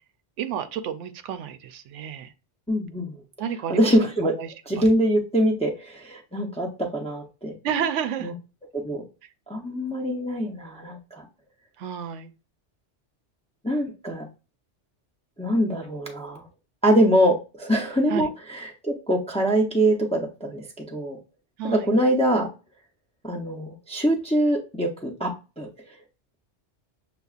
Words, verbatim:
今ちょっと思いつかないですね。うんうん。何かありますか？私も今、海外習慣。自分で言ってみて、なんかあったかなって思ったけど、あんまりないな、なんか。はい。なんか、なんだろうな。あ、でも、それはい。も結構辛い系とかだったんですけど、なんかはい。こないだ、あの、集中力アップ